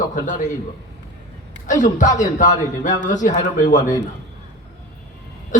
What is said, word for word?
တော့ခလာရေးပါအဲ့ဆိုတားခင်တားတယ်ဒီမြန်မစီဟိုင်ရမေဝါနေနာ